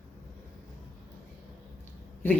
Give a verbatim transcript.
இதுக்கு